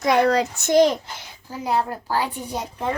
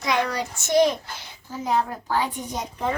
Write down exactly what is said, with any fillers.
subscriber છે, મને આપણે પાંચ હજાર કરવા